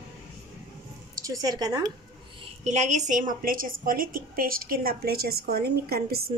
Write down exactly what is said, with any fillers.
చూసారు కదా, ఇలాగే సేమ్ అప్లై చేసుకోవాలి. థిక్ పేస్ట్ కింద అప్లై చేసుకోవాలి. మీకు కనిపిస్తుంది